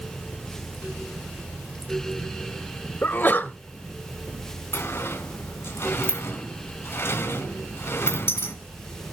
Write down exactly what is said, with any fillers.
(no speech)